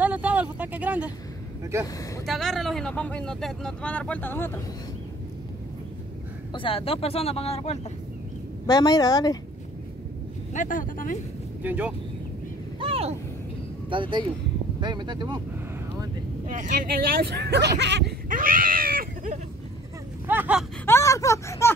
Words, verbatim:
Dale, estaba el fotaque grande. ¿Qué? Usted agárrelos y nos, vamos, y nos, de, nos va a dar vuelta a nosotros. O sea, dos personas van a dar vuelta. Vaya, Mayra, dale. ¿Metas usted también? ¿Quién, yo? Ah. Dale, Tello. Dale, metete vos. ¿A dónde? En el